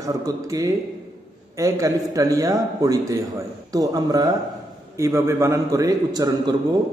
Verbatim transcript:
হরকতকে এক আলিফ টানিয়া পড়িতে হয়। তো আমরা এইভাবে বানান করে উচ্চারণ করব।